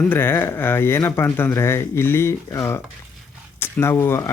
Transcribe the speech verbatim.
ಅಂದರೆ ಏನಪ್ಪ ಅಂತಂದರೆ ಇಲ್ಲಿ ನಾವು